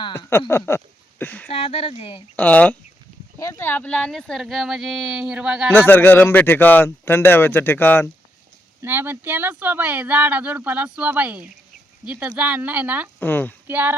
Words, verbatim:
साधारच आहे हा हेच आहे आपला निसर्ग म्हणजे हिरवागार निसर्ग रम्य ठिकाण थंड हवेचं ठिकाण नाही पण त्याला शोभा आहे झाडा झुडपाला शोभा आहे जिथं झाड नाही ना त्या